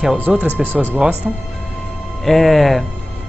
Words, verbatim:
que as outras pessoas gostam. É,